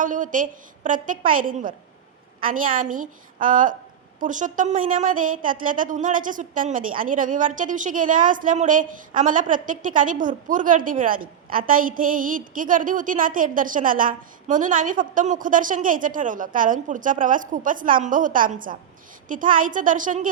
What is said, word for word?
लावले होते प्रत्येक पायरींवर. आणि आम्ही पुरुषोत्तम महिन्यामध्ये त्यातल्या त्यात उन्हाळ्याच्या सुट्ट्यांमध्ये आणि रविवारच्या दिवशी गेल्या असल्यामुळे आम्हाला प्रत्येक ठिकाणी भरपूर गर्दी मिळाली. आता इथेही इतकी गर्दी होती ना थेट दर्शनाला, म्हणून आम्ही फक्त मुखदर्शन घ्यायचं ठरवलं, कारण पुढचा प्रवास खूपच लांब होता आमचा. तिथं आईचं दर्शन